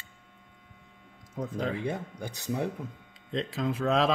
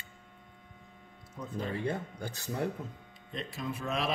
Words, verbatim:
What's there that? You go. That's smoking. It comes right